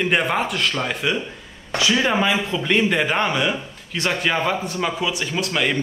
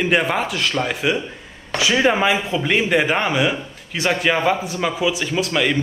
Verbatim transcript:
In der Warteschleife schilder mein Problem der Dame, die sagt, ja, warten Sie mal kurz, ich muss mal eben